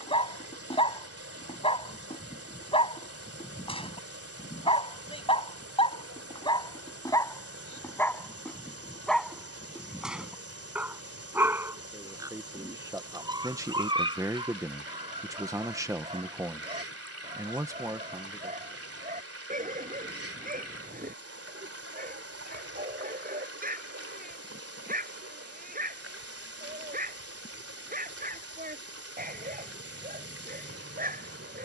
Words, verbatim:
Shut up. Then she ate a very good dinner, which was on a shelf in the corner, and once more climbed the bed.